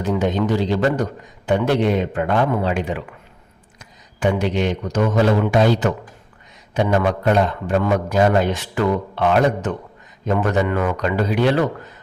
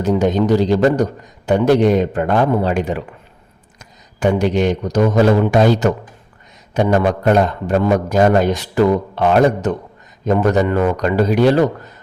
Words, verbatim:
ದಿಂದ ಹಿಂದಿರುಗಿ ಬಂದು ತಂದೆಗೆ ಪ್ರಣಾಮ ಮಾಡಿದರು. ತಂದೆಗೆ ಕುತೂಹಲ ಉಂಟಾಯಿತು. ತನ್ನ ಮಕ್ಕಳ ಬ್ರಹ್ಮಜ್ಞಾನ ಎಷ್ಟು ಆಳದ್ದು ಎಂಬುದನ್ನು ಕಂಡುಹಿಡಿಯಲು